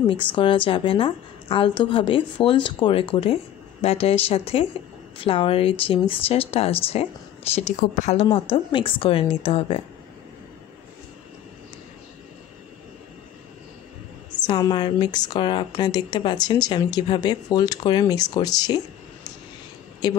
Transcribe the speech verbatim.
Mix করা যাবে না, আলতোভাবে ফোল্ড করে করে ব্যাটারের সাথে ফ্লাওয়ারের যে মিক্সচারটা আছে সেটি খুব ভালো মতো মিক্স করে নিতে হবে। সো আমার মিক্স করা আপনারা দেখতে পাচ্ছেন যে আমি কিভাবে ফোল্ড করে মিক্স করছি।